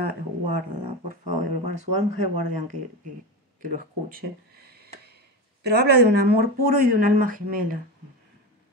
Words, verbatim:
guarda, por favor, bueno, su ángel guardián que, que, que lo escuche. Pero habla de un amor puro y de un alma gemela.